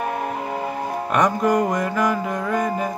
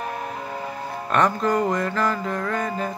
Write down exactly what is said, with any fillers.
I'm going under in it.